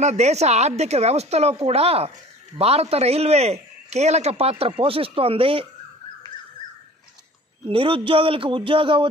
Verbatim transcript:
మన దేశ ఆర్థిక వ్యవస్థలో కూడా భారత రైల్వే కీలక పాత్ర పోషిస్తోంది. నిరుద్యోగులకు ఉద్యోగ